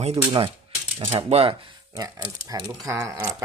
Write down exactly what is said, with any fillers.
ให้ดูหน่อยนะครับว่าเนี่ยแผนลูกค้า